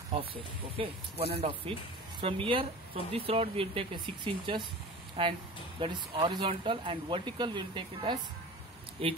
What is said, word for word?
offset. Okay, one and a half feet. From here, from this rod we will take a six inches, and that is horizontal, and vertical we will take it as eight